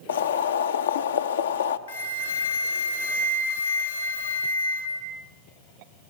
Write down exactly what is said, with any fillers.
(no speech)